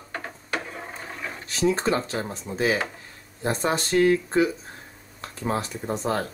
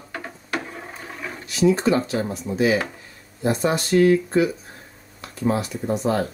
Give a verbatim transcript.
しにくくなっちゃいますので、優しくかき回してください。